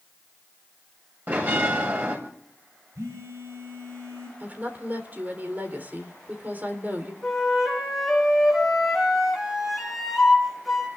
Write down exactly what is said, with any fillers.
I've not left you any legacy because I know you.